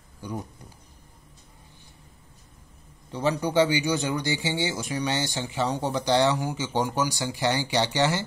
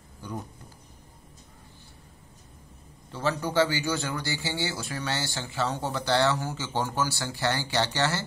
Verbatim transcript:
Root two. तो one two का video ज़रूर देखेंगे, उसमें मैं संख्याओं को बताया हूँ कि कौन कौन संख्याएं क्या क्या हैं।